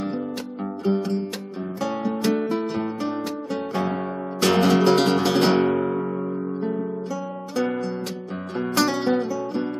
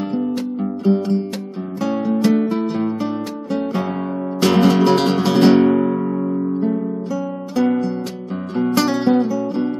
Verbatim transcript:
(no speech)